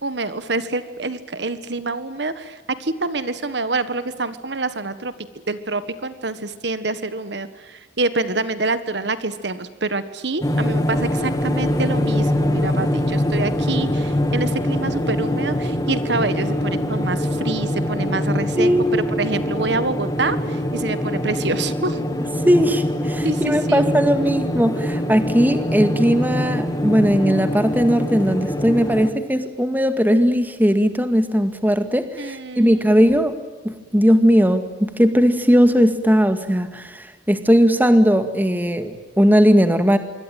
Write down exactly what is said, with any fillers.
Húmedo, o sea, es que el, el- el clima húmedo, aquí también es húmedo, bueno, por lo que estamos como en la zona tropi- del trópico, entonces tiende a ser húmedo y depende también de la altura en la que estemos, pero aquí a mí me pasa exactamente lo mismo, mira, Mati, yo estoy aquí en este clima súper húmedo y el cabello se pone como más frizz, se pone más reseco, pero por ejemplo voy a Bogotá y se me pone precioso. Sí, Sí, y sí, me sí. pasa lo mismo. Aquí el clima, bueno, en la parte norte en donde estoy me parece que es húmedo, pero es ligerito, no es tan fuerte. Y mi Mm, cabello, Dios mío, qué precioso está. O sea, estoy usando eh, una línea normal.